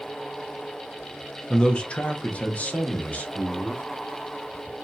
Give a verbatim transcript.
And those traffics had suddenly swerved